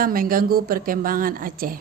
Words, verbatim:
mengganggu perkembangan Aceh.